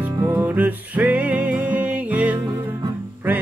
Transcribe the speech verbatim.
For the string